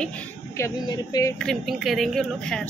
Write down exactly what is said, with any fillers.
कि अभी मेरे पे क्रिम्पिंग करेंगे लोग हेयर